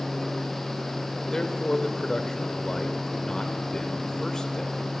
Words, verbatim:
Therefore, the production of light could not have been the first day.